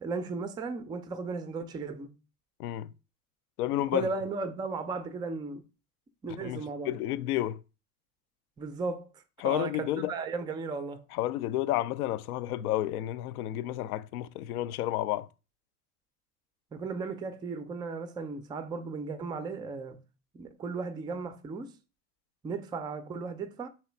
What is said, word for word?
لانشون مثلا، وانت تاخد منها سندوتش جبنه. امم تعملهم كده بدل. بقى نقعد بقى مع بعض كده ن- ننزل مش مع بعض. غديوه. بالظبط. حوار فكانت الجدول ده بتبقى ايام جميله والله. حوار الجدول ده عامة أنا بصراحة بحبه قوي، لأن إحنا كنا نجيب مثلا حاجتين مختلفين ونقعد نشير مع بعض. احنا كنا بنعمل كده كتير، وكنا مثلا ساعات برضو بنجمع ليه آه، كل واحد يجمع فلوس، ندفع كل واحد يدفع